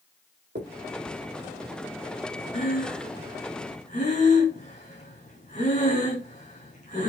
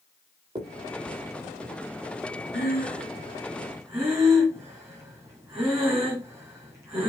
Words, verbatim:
(no speech)